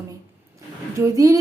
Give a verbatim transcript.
যদি